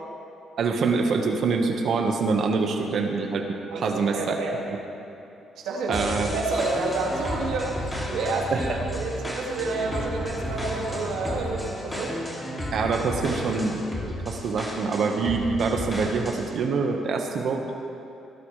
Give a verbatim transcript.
Also von, von, von den Tutoren, das sind dann andere Studenten, die halt ein paar Semester. Ich dachte, jetzt äh, ist sorry, da habe ich auch hier ja, da passieren schon krasse Sachen, aber wie war das denn bei dir? Hattet ihr eine erste Vote?